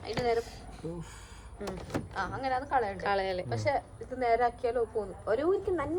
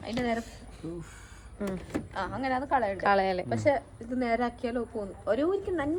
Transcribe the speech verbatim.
അതിന്റെ നേരെ അങ്ങനെ അത് കളയണ്ട കളയല്ലേ. പക്ഷെ ഇത് നേരാക്കിയാലും പോന്നു ഓരോരിക്കും നല്ല